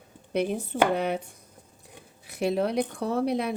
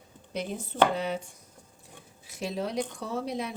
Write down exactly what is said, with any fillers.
به این صورت خلال کاملا